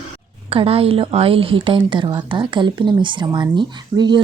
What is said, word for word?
కడాయిలో oil heat అయిన తర్వాత కలిపిన మిశ్రమాన్ని వీడియో